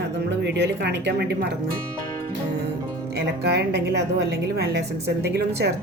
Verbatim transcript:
അത് നമ്മൾ വീഡിയോയിൽ കാണിക്കാൻ വേണ്ടി മറന്ന്. ഏലക്കായ ഉണ്ടെങ്കിൽ അതും അല്ലെങ്കിൽ വാനില എസൻസ് എന്തെങ്കിലും ഒന്ന് ചേർത്ത്